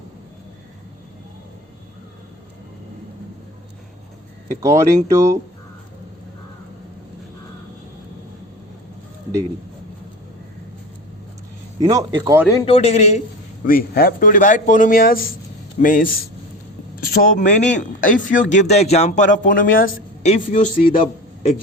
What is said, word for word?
according to degree. You know, according to degree, we have to divide polynomials. Means so many. If you give the example of polynomials, if you see the